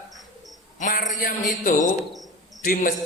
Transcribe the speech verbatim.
Maryam itu di masjid